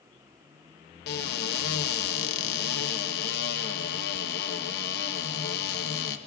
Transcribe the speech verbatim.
(no speech)